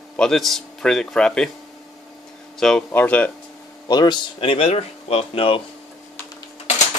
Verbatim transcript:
but it's pretty crappy. So are the others any better? Well, no.